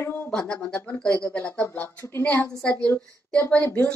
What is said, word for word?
भन्दा भन्दा पनि कोही कोही बेला त ब्लग छुट्टी नै हाल्छ साथीहरू। त्यो पनि भ्युज